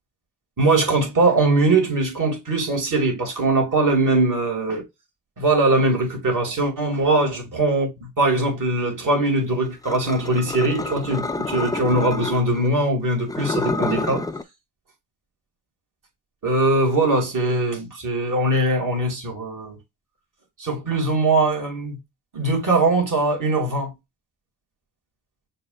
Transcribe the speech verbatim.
Moi, je compte pas en minutes, mais je compte plus en séries parce qu'on n'a pas la même, euh, voilà, la même récupération. Moi, je prends par exemple trois minutes de récupération entre les séries. Toi, tu, tu- tu en auras besoin de moins ou bien de plus, ça dépend des cas. Euh, voilà, c'est, c'est, on est, on est sur, euh, sur plus ou moins euh, de quarante à une heure vingt.